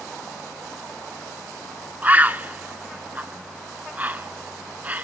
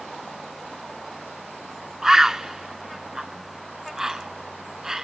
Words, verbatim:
(no speech)